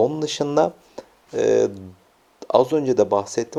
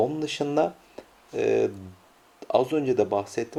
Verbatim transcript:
Onun dışında e, az önce de bahsettim